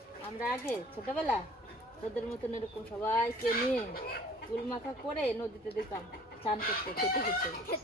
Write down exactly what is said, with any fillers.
আমরা আগে ছোটবেলা তোদের মতন এরকম সবাইকে নিয়ে ফুল মাখা করে নদীতে দিতাম চান করতে খেতে খেতে।